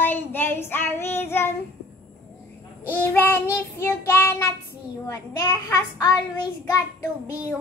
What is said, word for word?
There's a reason. Even if you cannot see one, there has always got to be one.